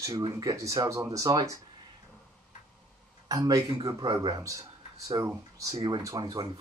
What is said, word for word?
to get yourselves on the site and making good programs. So see you in twenty twenty-four.